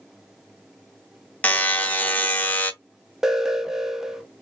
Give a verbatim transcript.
(no speech)